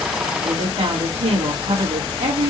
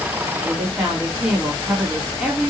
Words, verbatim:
It was found in Kenya covered with every